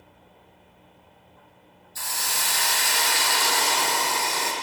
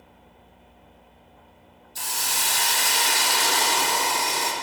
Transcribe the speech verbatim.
(no speech)